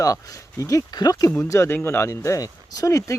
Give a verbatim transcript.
이게 그렇게 문제가 된 건 아닌데 손이 뜨기